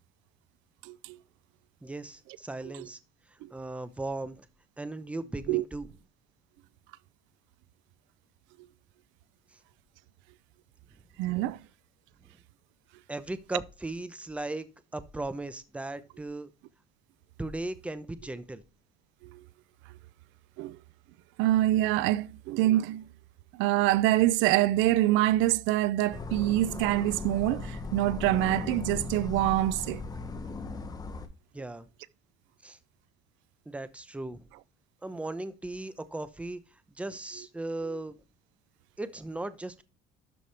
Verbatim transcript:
Yes, silence, uh, warmth, and a new beginning too. Hello? Every cup feels like a promise that uh, today can be gentle. Uh, yeah, I think uh, there is. Uh, they remind us that the peace can be small, not dramatic, just a warm sip. Yeah, that's true. A morning tea or coffee, just uh, it's not just